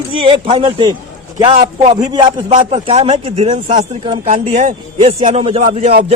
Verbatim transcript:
जी एक final take, क्या आपको अभी भी आप इस बात पर कायम है कि धीरेन्द्र शास्त्री कर्मकांडी है? ये सियानों में जवाब दीजिए।